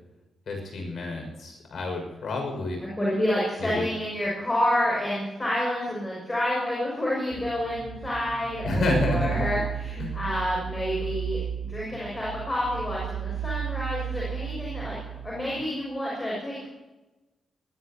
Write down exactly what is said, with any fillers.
fifteen minutes, I would probably Like, would it be like studying maybe in your car in silence in the driveway before you go inside? Or, um, maybe drinking a cup of coffee, watching the sunrise? Is there anything that, like or maybe you want to take